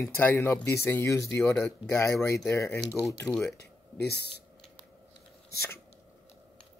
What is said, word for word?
And tighten up this and use the other guy right there and go through it. This